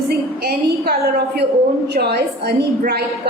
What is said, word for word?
Using any color of your own choice, any bright color.